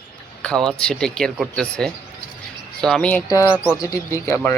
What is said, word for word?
খাওয়াচ্ছে, take care করতেছে। So আমি একটা পজিটিভ দিক আমার